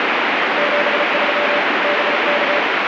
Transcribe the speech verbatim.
(no speech)